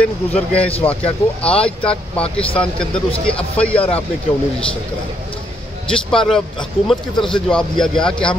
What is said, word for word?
दिन गुजर गए इस वाक़या को, आज तक पाकिस्तान के अंदर उसकी एफ आई आर आपने क्यों नहीं रजिस्टर कराई, जिस पर हुकूमत की तरफ से जवाब दिया गया कि हम